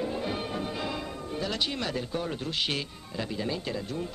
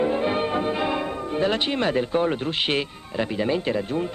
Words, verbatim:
Dalla cima del Col Druché, rapidamente raggiunta